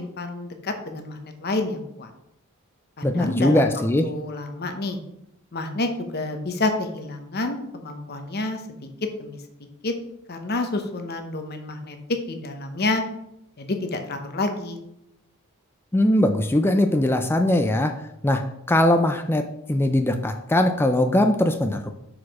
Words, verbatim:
Simpan dekat dengan magnet lain yang kuat. Benar Kadang juga dalam sih. waktu lama nih, magnet juga bisa kehilangan kemampuannya sedikit demi sedikit karena susunan domain magnetik di dalamnya jadi tidak teratur lagi. Hmm, bagus juga nih penjelasannya ya. Nah, kalau magnet ini didekatkan ke logam terus-menerus,